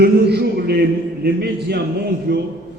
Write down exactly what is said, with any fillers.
De nos jours, les, les médias mondiaux